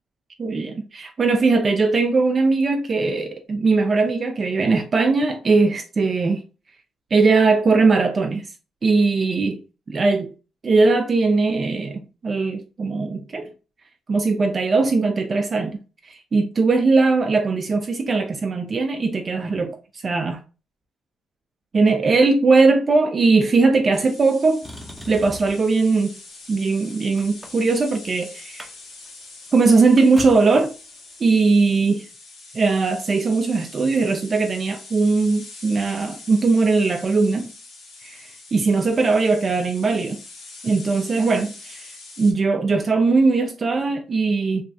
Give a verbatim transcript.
Qué bien. Bueno, fíjate, yo tengo una amiga que, mi mejor amiga que vive en España, este, ella corre maratones y a- ella tiene al- como, ¿qué? Como cincuenta y dos, cincuenta y tres años. Y tú ves la, la condición física en la que se mantiene y te quedas loco. O sea, tiene el cuerpo y fíjate que hace poco le pasó algo bien, bien, bien curioso porque comenzó a sentir mucho dolor y eh, se hizo muchos estudios y resulta que tenía un, una- un tumor en la columna y si no se operaba iba a quedar inválido. Entonces, bueno, yo, yo estaba muy, muy asustada y